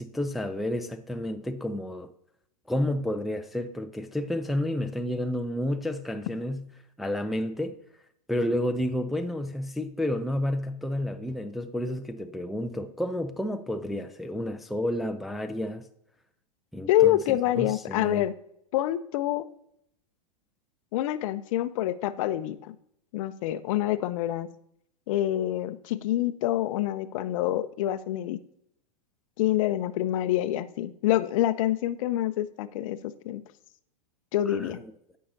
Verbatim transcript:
Necesito saber exactamente cómo, cómo podría ser, porque estoy pensando y me están llegando muchas canciones a la mente, pero luego digo, bueno, o sea, sí, pero no abarca toda la vida. Entonces, por eso es que te pregunto, ¿cómo, cómo podría ser? ¿Una sola, varias? Yo digo que Entonces, no varias. A sé. ver, pon tú una canción por etapa de vida. No sé, una de cuando eras eh, chiquito, una de cuando ibas en el kinder, en la primaria y así. Lo- la canción que más destaque de esos tiempos, yo Ah, diría.